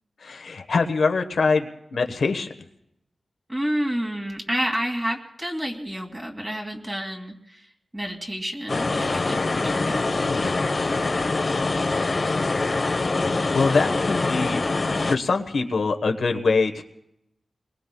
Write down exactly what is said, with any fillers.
Have you ever tried meditation? Mm, I I have done, like, yoga, but I haven't done meditation. Well, that can be, for some people, a good way t